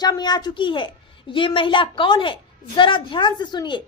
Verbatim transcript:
चर्चा में आ चुकी है। ये महिला कौन है, जरा ध्यान से सुनिए।